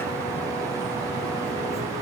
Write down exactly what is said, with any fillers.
(no speech)